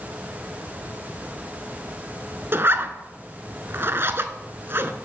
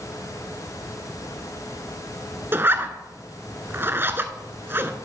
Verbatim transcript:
(no speech)